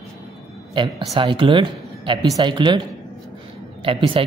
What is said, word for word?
cycloid, एपिसाइक्लोइड, एपिसाइक्लोइड